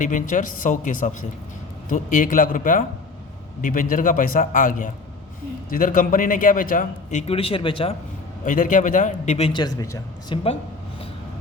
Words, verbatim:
Debenture सौ के हिसाब से, तो एक लाख रुपया डिबेंचर का पैसा आ गया। इधर कंपनी ने क्या बेचा, इक्विटी शेयर बेचा, और इधर क्या बेचा, डिबेंचर्स बेचा। सिंपल।